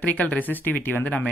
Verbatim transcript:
electrical resistivity வந்து நம்ம